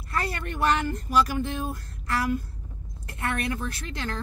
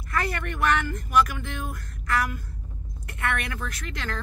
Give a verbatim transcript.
Hi everyone, welcome to um, our anniversary dinner.